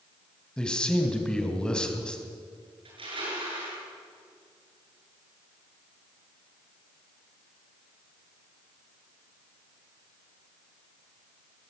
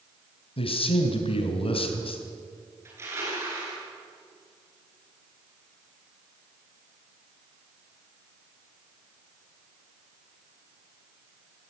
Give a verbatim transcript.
They seemed to be listless.